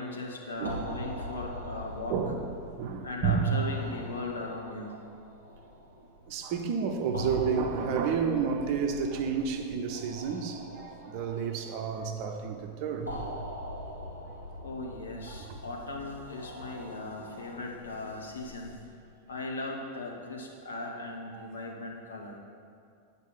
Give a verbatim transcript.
just uh, going for a walk and observing the world around you. Speaking of observing, have you noticed the change in the seasons? The leaves are starting to turn. Oh, yes, autumn is my uh, favorite uh, season. I love the crisp air and the vibrant color.